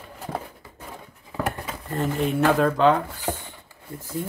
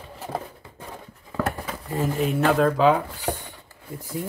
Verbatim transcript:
And another box, it seems.